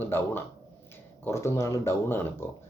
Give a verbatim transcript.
ഡൗണാണ്, കുറച്ചുനാൾ ഡൗൺ ആണ് ഇപ്പോൾ.